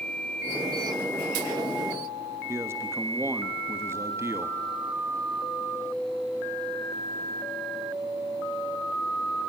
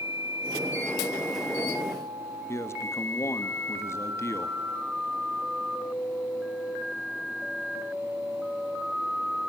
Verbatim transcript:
He has become one with his ideal.